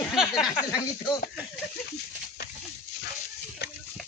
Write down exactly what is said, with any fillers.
Lang ito.